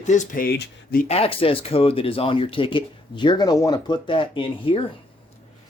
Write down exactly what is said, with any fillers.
this page, the access code that is on your ticket, you're going to want to put that in here.